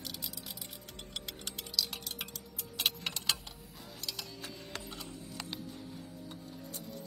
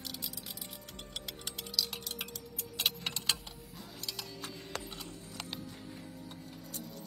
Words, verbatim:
(no speech)